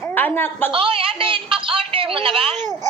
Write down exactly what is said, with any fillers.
Anak, pag... Oy, ate, pag-order mo na ba?